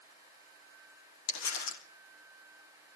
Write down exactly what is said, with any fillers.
(no speech)